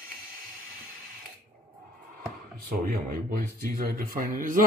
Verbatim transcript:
So yeah, my boy's these are defining his